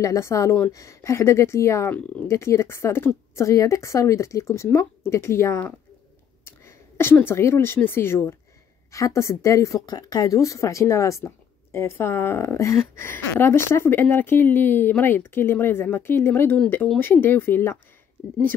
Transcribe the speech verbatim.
على صالون بحال حدا قالت لي قالت لي داك داك التغيير داك الصالون اللي درت لكم تما، قالت لي اش من تغيير ولا اش من سيجور، حاطه سداري فوق قادوس وفرعتينا راسنا. ف راه باش تعرفوا بان راه كاين اللي مريض، كاين اللي مريض زعما كاين اللي مريض وماشي ندعيو فيه، لا